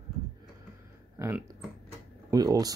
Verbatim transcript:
And we also